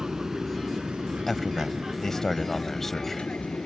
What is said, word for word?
After that, they started on their search.